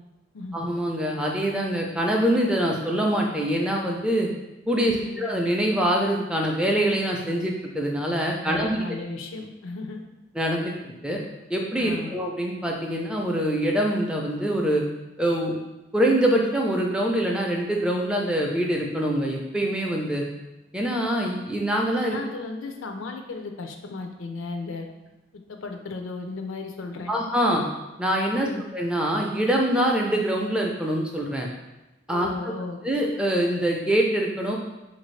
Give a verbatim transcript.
ஆமாங்க. அதேதாங்க. கனவுன்னு இத நான் சொல்ல மாட்டேன். ஏன்னா வந்து கூடிய சீக்கிரம் அது நினைவு ஆகுறதுக்கான வேலைகளையும் நான் செஞ்சுட்டு இருக்கிறதுனால, கனவு நல்ல விஷயம். நடந்துட்டு இருக்கு. எப்படி ஆ. இருக்கும் அப்படின்னு பார்த்தீங்கன்னா, ஒரு இடம்ல வந்து ஒரு அ குறைந்தபட்சம் ஒரு கிரவுண்ட் இல்லன்னா ரெண்டு கிரவுண்ட்ல அந்த வீடு இருக்கணுங்க. எப்பயுமே வந்து. ஏன்னா, இ நாங்கலாம் ஆனா அது வந்து சமாளிக்கிறது கஷ்டமாச்சேங்க. இந்த சுத்தப்படுத்துறதோ, இந்த மாரி சொல்றேன். ஆஹா! நான் என்ன ம். சொல்றேன்னா, இடம் தான் ரெண்டு கிரவுண்ட்ல இருக்கணும்னு சொல்றேன். ஓ! அங்க வந்து அ இந்த கேட் இருக்கணும்.